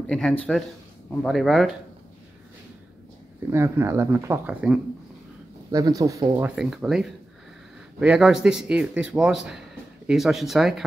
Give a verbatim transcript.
in Hensford on Valley Road. I think they open at eleven o'clock, I think. eleven till four, I think, I believe. But yeah guys, this is, this was, is I should say,